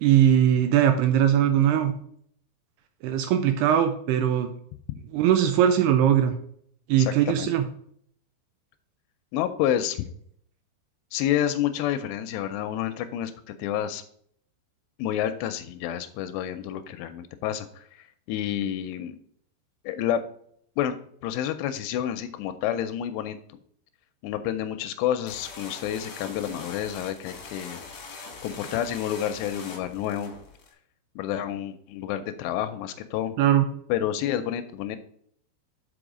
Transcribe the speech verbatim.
y de ahí aprender a hacer algo nuevo. Es complicado, pero uno se esfuerza y lo logra. ¿Y qué hay de usted? Exactamente. No, pues sí es mucha la diferencia, ¿verdad? Uno entra con expectativas muy altas y ya después va viendo lo que realmente pasa. Y eh, la, bueno, el proceso de transición en sí como tal es muy bonito. Uno aprende muchas cosas, como usted dice, cambia la madurez, sabe que hay que comportarse en un lugar serio, un lugar nuevo, ¿verdad? Un, un lugar de trabajo más que todo. Claro. Pero sí, es bonito, es bonito.